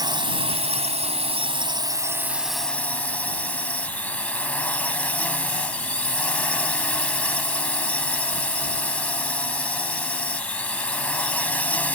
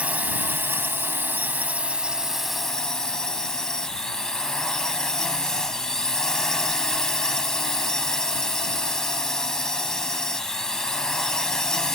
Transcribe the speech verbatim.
(no speech)